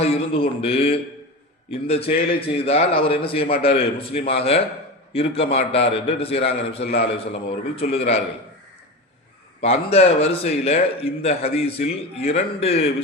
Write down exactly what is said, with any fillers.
இருந்து கொண்டு இந்த செயலை செய்தால் அவர் என்ன செய்ய மாட்டார், முஸ்லீமாக இருக்க மாட்டார் என்று என்ன செய்கிறாங்க, நபி ஸல்லல்லாஹு அலைஹி வஸல்லம் அவர்கள் சொல்லுகிறார்கள். அந்த வரிசையில் இந்த ஹதீஸில் இரண்டு